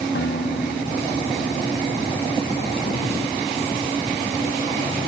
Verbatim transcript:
(no speech)